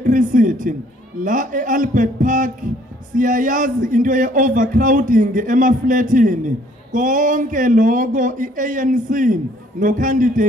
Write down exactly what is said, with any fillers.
electricity la eAlbert Park siyayazi into ye overcrowding emaflatini konke lokho iA N C no candidate